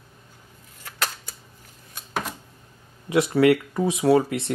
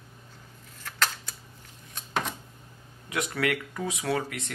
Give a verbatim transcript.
Just make two small pieces